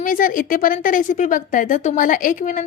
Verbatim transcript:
तुम्ही जर इथेपर्यंत रेसिपी बघताय तर तुम्हाला एक विनंती